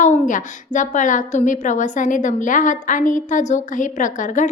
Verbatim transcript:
पाहून घ्या. जपळा, तुम्ही प्रवासाने दमले आहात आणि इथं जो काही प्रकार घडला